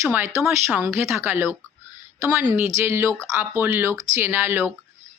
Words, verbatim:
সময় তোমার সঙ্গে থাকা লোক, তোমার নিজের লোক, আপন লোক, চেনা লোক,